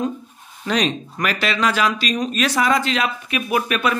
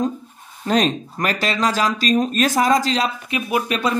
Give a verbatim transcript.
नहीं, मैं तैरना जानती हूँ, ये सारा चीज आपके बोर्ड पेपर में